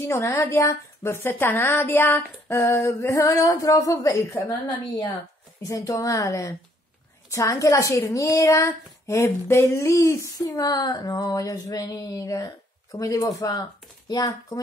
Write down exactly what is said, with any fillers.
Nadia, borsetta Nadia, eh, non troppo bella, mamma mia, mi sento male. C'ha anche la cerniera, è bellissima, no, voglio svenire, come devo fare? Yeah, come